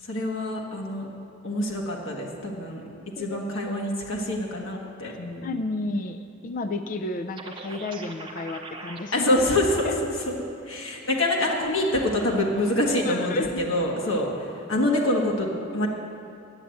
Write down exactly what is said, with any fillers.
それはあの面白かったです。多分一番会話に近しいのかなって。単に今できるなんか最大限の会話って感じです。あ、そうそうそうそう。なかなか込み入ったこと多分難しいと思うんですけど、そうあの猫のこと、ま